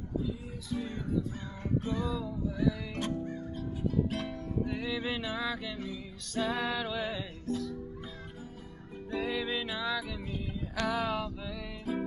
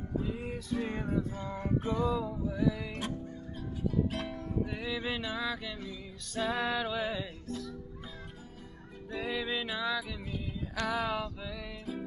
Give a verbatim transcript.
These feelings won't go away. They've been knocking me sideways. They've been knocking me out, babe.